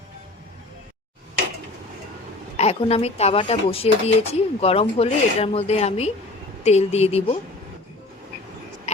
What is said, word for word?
এখন আমি তাওয়াটা বসিয়ে দিয়েছি, গরম হলে এটার মধ্যে আমি তেল দিয়ে দিব।